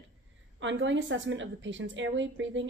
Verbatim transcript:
Ongoing assessment of the patient's airway, breathing,